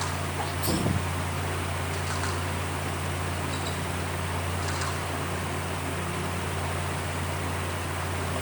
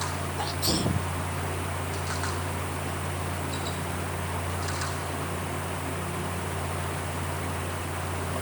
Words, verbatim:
(no speech)